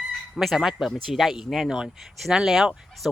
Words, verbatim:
ไม่สามารถเปิดบัญชีได้อีกแน่นอนฉะนั้นแล้ว